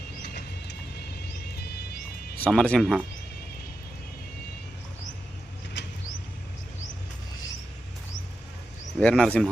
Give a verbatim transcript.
Samarasimha, Veera Narasimha,